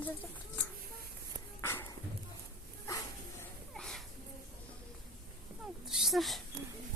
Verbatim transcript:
Arkadaşlar